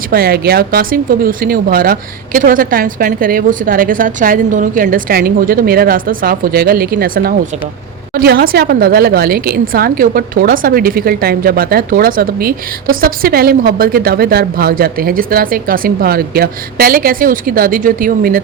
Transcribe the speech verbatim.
पाया गया। कासिम को भी उसी ने उभारा कि थोड़ा सा टाइम स्पेंड करे वो सितारे के साथ, शायद इन दोनों की अंडरस्टैंडिंग हो जाए तो मेरा रास्ता साफ हो जाएगा, लेकिन ऐसा ना हो सका। और यहाँ से आप अंदाज़ा लगा लें कि इंसान के ऊपर थोड़ा सा भी डिफ़िकल्ट टाइम जब आता है, थोड़ा सा तो भी, तो सबसे पहले मोहब्बत के दावेदार भाग जाते हैं, जिस तरह से कासिम भाग गया। पहले कैसे उसकी दादी जो थी वो मिन्नत